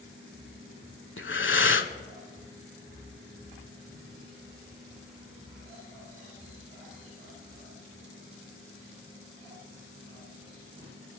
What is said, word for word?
(no speech)